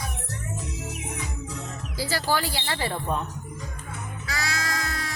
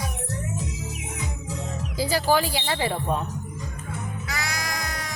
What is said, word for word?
கோழிக்கு என்ன பேர் வைப்போம்?